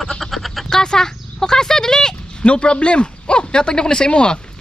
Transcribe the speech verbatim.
Kasa, o kasa dali. No problem. Oh, yatag na ko ni sa imo ha.